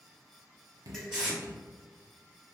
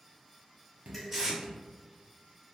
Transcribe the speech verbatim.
(no speech)